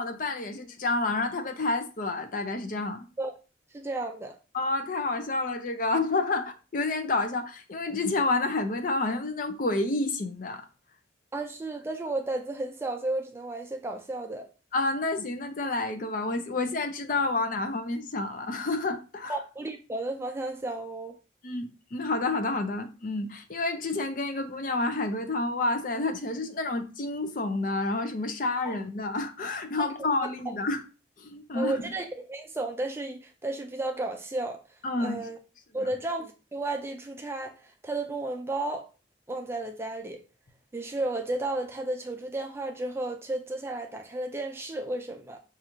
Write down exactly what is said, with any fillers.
我的伴侣也是只蟑螂，然后他被拍死了，大概是这样。是这样的。哦，太好笑了，这个有点搞笑，因为之前玩的海龟汤好像是那种诡异型的。啊，是，但是我胆子很小，所以我只能玩一些搞笑的。啊，那行，那再来一个吧，我我现在知道往哪方面想了。往无厘头的方向想哦。嗯嗯，好的好的好的，嗯，因为之前跟一个姑娘玩海龟汤，哇塞，她全是那种惊悚的，然后什么杀人的，然后暴力的。呃，我这个也惊悚，但是但是比较搞笑。嗯，嗯，我的丈夫去外地出差，他的公文包忘在了家里。于是我接到了他的求助电话之后，却坐下来打开了电视。为什么？